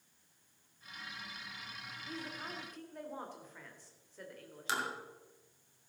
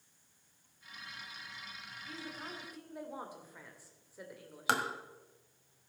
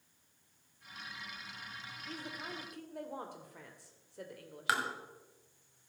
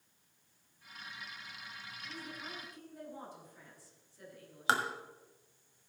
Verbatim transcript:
"Do the kind of king they want in France," said the English.